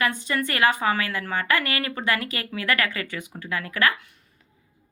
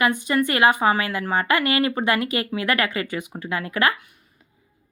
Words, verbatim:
Consistency ఇలా form అయిందనమాట. నేను ఇప్పుడు దాన్ని కేక్ మీద డెకరేట్ చేసుకుంటున్నాను. ఇక్కడ